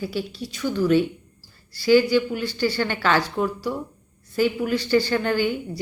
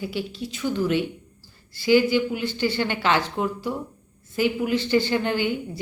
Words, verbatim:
থেকে কিছু দূরেই সে যে পুলিশ স্টেশনে কাজ করত সেই পুলিশ স্টেশনেরই